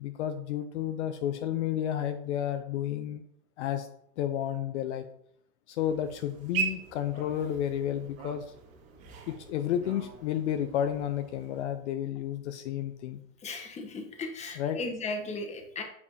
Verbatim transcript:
because due to the social media hype they are doing as they want, they like. So that should be controlled very well, because it's everything sh- will be recording on the camera, they will use the same thing, right? Exactly.